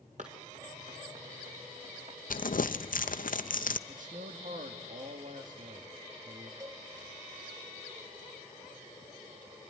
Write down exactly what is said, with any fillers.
It snowed hard all last night.